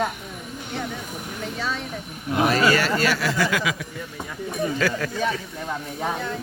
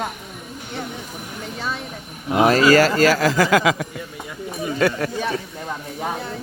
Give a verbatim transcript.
Iya iya. Iya, iya. Iya, lewat meja.